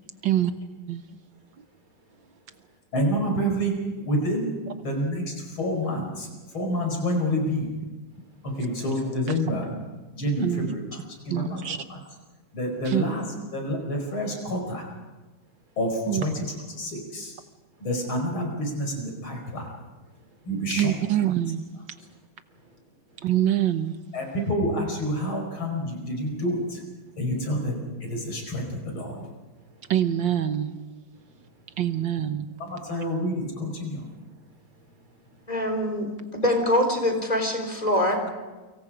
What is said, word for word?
Amen. And Mama Beverly, within the next four months, four months, when will it be? Okay, so December, January, February, March, in about four months. The, the last, the, the first quarter of twenty twenty-six, there's another business in the pipeline. You'll be shocked. Amen. And people will ask you, how come you, did you do it? And you tell them, it is the strength of the Lord. Amen. Amen. Mama Tayo, read it. Continue. Um, then go to the threshing floor